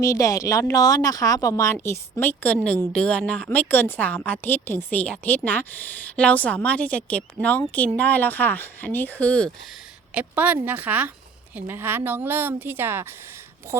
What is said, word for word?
มีแดดร้อนๆนะคะประมาณอีกไม่เกินหนึ่งเดือนนะไม่เกินสามอาทิตย์ถึงสี่อาทิตย์นะเราสามารถที่จะเก็บน้องกินได้แล้วค่ะอันนี้คือแอปเปิ้ลนะคะเห็นไหมคะน้องเริ่มที่จะพ้